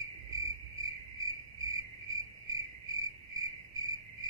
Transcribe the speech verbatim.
(no speech)